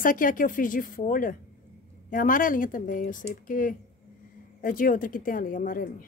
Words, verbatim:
Essa aqui é a que eu fiz de folha. É amarelinha também, eu sei, porque é de outra que tem ali, amarelinha.